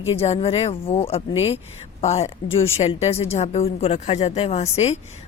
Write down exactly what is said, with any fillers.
के जानवर है वो अपने जो शेल्टर से जहाँ पे उनको रखा जाता है वहाँ से